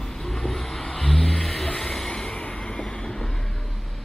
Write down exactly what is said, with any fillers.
(no speech)